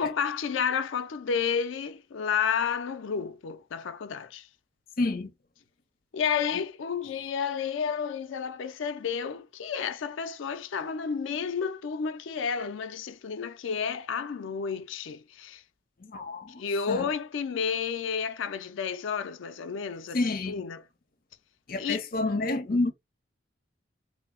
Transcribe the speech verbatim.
compartilharam a foto dele lá no grupo da faculdade. Sim. E aí, um dia ali, a Heloísa, ela percebeu que essa pessoa estava na mesma turma que ela, numa disciplina que é à noite. Nossa. De oito e meia e acaba de dez horas, mais ou menos, a Sim. disciplina. E a e... pessoa no mesmo...